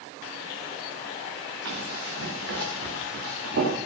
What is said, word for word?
(no speech)